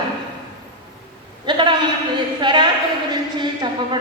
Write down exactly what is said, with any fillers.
ఇక్కడ మనకి స్వరాకుల గురించి చెప్పబడి